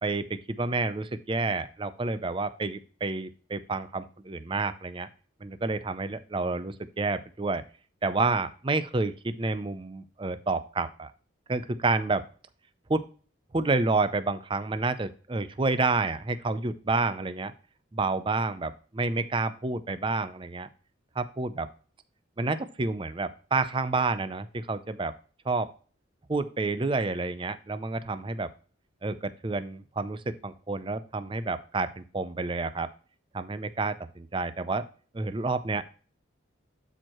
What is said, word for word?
ไปไปคิดว่าแม่รู้สึกแย่เราก็เลยแบบว่าไปไปไปฟังคำคนอื่นมากอะไรเงี้ยมันก็เลยทำให้รเรารู้สึกแย่ไปด้วยแต่ว่าไม่เคยคิดในมุมเอ่อตอบกลับอะก็คือการแบบพูดพูดลอยๆไปบางครั้งมันน่าจะเอ่อช่วยได้อะให้เขาหยุดบ้างอะไรเงี้ยเบาบ้างแบบไม่ไม่กล้าพูดไปบ้างอะไรเงี้ยถ้าพูดแบบมันน่าจะฟีลเหมือนแบบป้าข้างบ้านอะเนาะที่เขาจะแบบชอบพูดไปเรื่อยอะไรอย่างเงี้ยแล้วมันก็ทำให้แบบ เออกระเทือนความรู้สึกบางคนแล้วทำให้แบบกลายเป็นปมไปเลยอะครับทำให้ไม่กล้าตัดสินใจแต่ว่าเออรอบเนี้ย